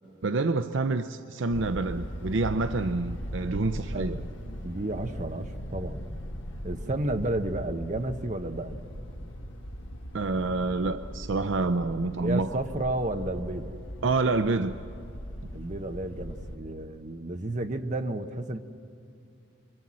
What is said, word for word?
بداله باستعمل س سمنة بلدي، ودي عامةً آآ دهون صحية. دي عشرة على عشرة طبعًا. السمنة البلدي بقى الجمسي والّا البقري؟ آآ لأ، الصراحة ما ما اللي هي اتعمقت الصفرا والّا البيضا؟ آه، لأ البيضا. البيضا اللي هي الجمسي لذيذة جدًا وتحس إن